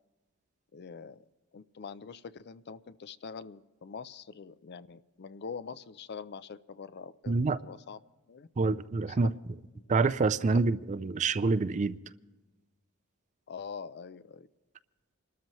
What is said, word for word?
إيه، انتوا ما عندكوش فكرة انت ممكن تشتغل في مصر، يعني من جوه مصر تشتغل مع شركة بره او كده، دي لا، بتبقى صعبة شوية. هو ال- احنا انت عارف في اسنان بيبقى الشغل بالايد. اه ايوه ايوه.